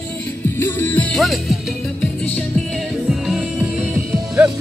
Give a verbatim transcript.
Ready? Let's go.